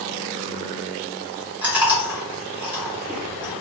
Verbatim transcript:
(no speech)